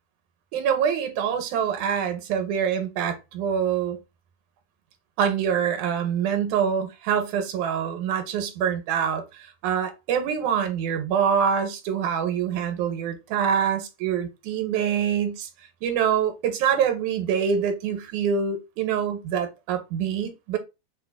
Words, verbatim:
In a way, it also adds a very impactful on your um, mental health as well, not just burnt out. Uh, everyone, your boss, to how you handle your task, your teammates, you know, it's not every day that you feel, you know, that upbeat, but